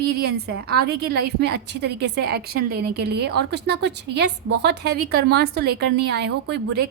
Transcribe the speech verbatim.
Experience है आगे की लाइफ में अच्छी तरीके से एक्शन लेने के लिए। और कुछ ना कुछ यस बहुत हैवी कर्मास तो लेकर नहीं आए हो, कोई बुरे